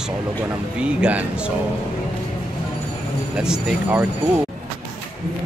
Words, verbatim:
So, logo ng vegan. So, let's take our tour.